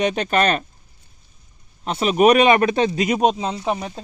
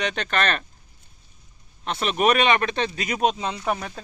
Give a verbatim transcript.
అయితే కాయ అసలు గోరీలా పెడితే దిగిపోతుంది అంత మెత్తగా.